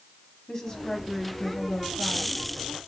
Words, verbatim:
This is Gregory with a low sigh.